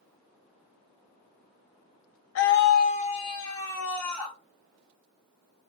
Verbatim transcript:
(no speech)